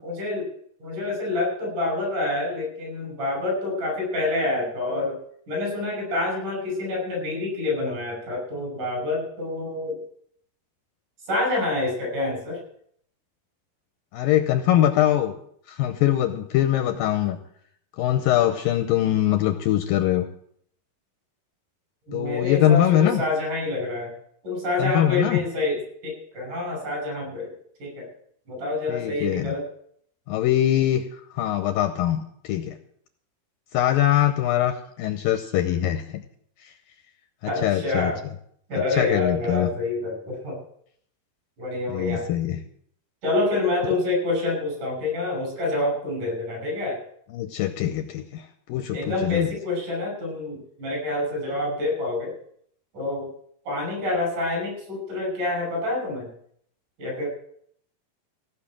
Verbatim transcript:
मुझे मुझे वैसे लग तो बाबर रहा है, लेकिन बाबर तो काफी पहले आया था, और मैंने सुना है कि ताजमहल किसी ने अपने बीवी के लिए बनवाया था, तो बाबर तो शाहजहां है इसका क्या आंसर? अरे कंफर्म बताओ। फिर बत, फिर मैं बताऊंगा कौन सा ऑप्शन तुम मतलब चूज कर रहे हो। तो मेरे ये हिसाब से कंफर्म है तो ना? शाहजहां ही लग रहा है। तुम शाहजहां कंफर्म है पे ना? भी सही ठीक। हाँ, शाहजहां पे ठीक है। बताओ जरा ठीक सही है है। कि गलत। अभी हाँ बताता हूँ, ठीक है। शाहजहां तुम्हारा आंसर सही है। अच्छा अच्छा। अच्छा अच्छा। अच्छा अरे कर यार, लेते मेरा हो। सही था तो। बढ़िया सही है बढ़िया। सही है। चलो फिर मैं तो तुमसे एक क्वेश्चन पूछता हूँ, ठीक है ना? उसका जवाब तुम दे देना, ठीक है? अच्छा ठीक है ठीक है। पूछो एकदम पूछो जल्दी बेसिक से। क्वेश्चन है, तुम मेरे ख्याल से जवाब दे पाओगे। तो पानी का रासायनिक सूत्र क्या है, पता है तुम्हें? या फिर